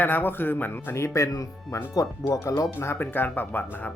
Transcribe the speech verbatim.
นะครับก็คือเหมือนอันนี้เป็นเหมือนกดบวกกับลบนะครับเป็นการปรับวัตต์นะครับ